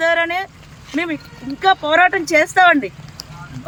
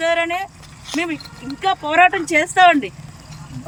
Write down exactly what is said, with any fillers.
మేము ఇంకా పోరాటం చేస్తామండి.